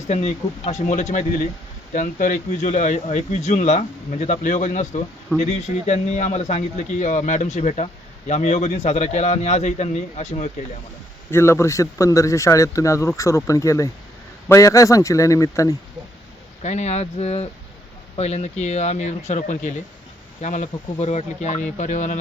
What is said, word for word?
त्यांनी खूप अशी मोलाची माहिती दिली. त्यानंतर एकवीस जुलै एकवीस जूनला म्हणजे आपला योग दिन असतो त्या दिवशी त्यांनी आम्हाला सांगितलं की मॅडमशी भेटा. आम्ही योग दिन साजरा केला आणि आजही त्यांनी अशी मदत केली आम्हाला. जिल्हा परिषद पंधराच्या शाळेत तुम्ही आज वृक्षारोपण केलंय. भैया काय सांगशील या निमित्ताने? काही नाही, आज पहिल्यांदा की आम्ही वृक्षारोपण केले की आम्हाला खूप बरं वाटलं की आम्ही पर्यावरणाला